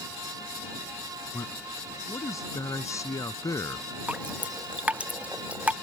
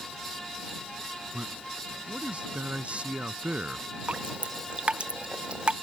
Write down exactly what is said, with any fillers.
What, what is that I see out there?